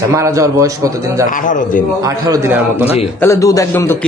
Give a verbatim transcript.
মারা যাওয়ার বয়স কতদিন? আঠারো দিন। আঠারো দিনের মতো না? তাহলে দুধ একদম তো